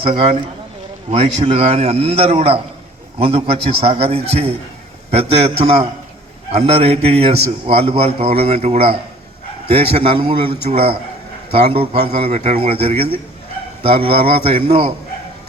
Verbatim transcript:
కానీ వైశ్యులు కానీ అందరూ కూడా ముందుకొచ్చి సహకరించి పెద్ద ఎత్తున under eighteen years volleyball tournament కూడా దేశ నలుమూల నుంచి కూడా తాండూరు ప్రాంతంలో పెట్టడం కూడా జరిగింది. దాని తర్వాత ఎన్నో